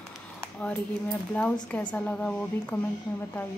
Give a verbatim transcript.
और ये मेरा ब्लाउज़ कैसा लगा वो भी कमेंट में बताइए।